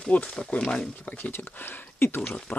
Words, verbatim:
Вот в такой маленький пакетик. И тоже отправляю.